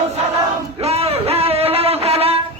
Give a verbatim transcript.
সালাম